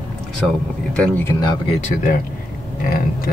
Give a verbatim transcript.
So then you can navigate to there and